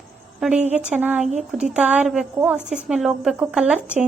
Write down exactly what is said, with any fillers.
ನೋಡಿ ಹೀಗೆ ಚೆನ್ನಾಗಿ ಕುದೀತಾ ಇರಬೇಕು, ಹಸಿ ಸ್ಮೆಲ್ ಹೋಗಬೇಕು, ಕಲರ್ ಚೇಂಜ್